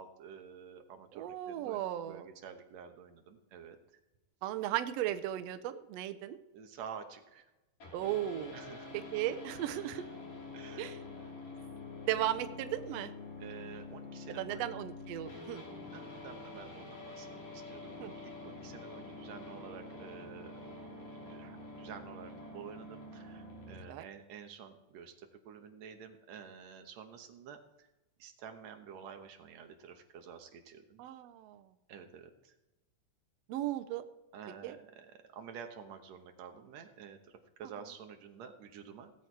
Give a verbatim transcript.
Alt, ııı, amatör liglerinde oynadım, O! bölgesel liglerde oynadım. Evet. Hangi görevde oynuyordun? Neydin? Iıı, sağ açık. O! Peki. Devam ettirdin mi? Eee, on iki Ya sene da neden on boyunca iki yıl? Hıh. Ben dedemle ben de oynanmasını istiyordum. Hıh. İlk on iki sene boyunca düzenli olarak, eee, eee, düzenli olarak futbol oynadım. Eee, Güzel. en en son Göztepe Kulübü'ndeydim. Eee, sonrasında istenmeyen bir olay başıma geldi. Trafik kazası geçirdim. A! Evet, evet. Ne oldu Eee, peki? ameliyat olmak zorunda kaldım ve, eee, trafik kazası A! sonucunda vücuduma